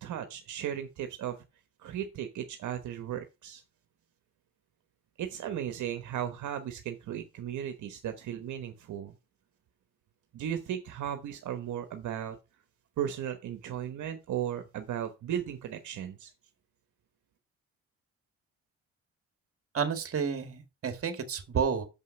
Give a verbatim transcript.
touch, sharing tips of critique each other's works. It's amazing how hobbies can create communities that feel meaningful. Do you think hobbies are more about personal enjoyment or about building connections? Honestly, I think it's both.